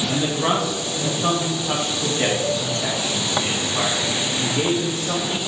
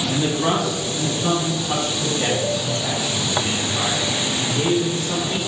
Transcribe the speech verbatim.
And the thrust and the thumb touch together. Engaging something